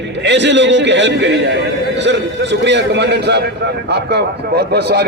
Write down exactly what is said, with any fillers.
ऐसे लोगों की हेल्प करी जाए। सर शुक्रिया कमांडेंट साहब, आपका बहुत बहुत स्वागत।